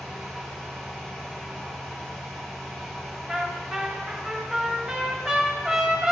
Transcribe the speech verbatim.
(no speech)